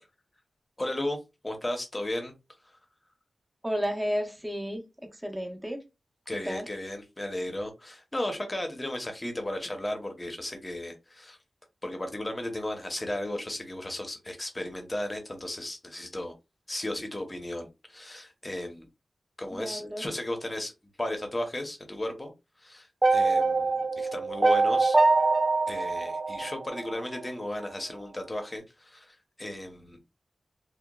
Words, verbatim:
Hola Lu, ¿cómo estás? ¿Todo bien? Hola, Ger, sí, excelente. ¿Qué Qué bien, qué tal? bien, me alegro. No, yo acá te tengo un mensajito para charlar porque yo sé que, porque particularmente tengo ganas de hacer algo, yo sé que vos ya sos experimentada en esto, entonces necesito sí o sí tu opinión. Eh, ¿Cómo es? Yo Dale. sé que vos tenés varios tatuajes en tu cuerpo eh, y que están muy buenos, eh, y yo particularmente tengo ganas de hacerme un tatuaje. eh,